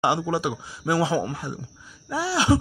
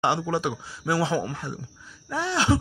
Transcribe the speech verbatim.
هذا كله تقول من واحد ما حد